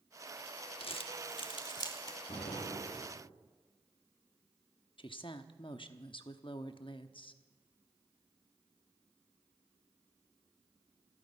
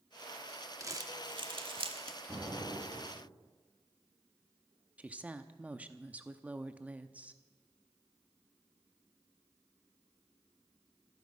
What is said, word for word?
She sat motionless with lowered lids.